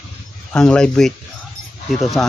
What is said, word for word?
ang live weight dito sa